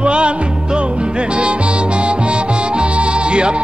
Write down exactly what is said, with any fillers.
abandoné y